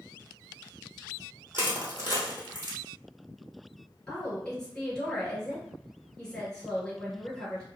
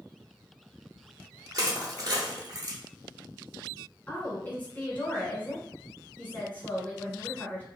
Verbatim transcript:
Oh, it's Theodora, is it? He said slowly when he recovered.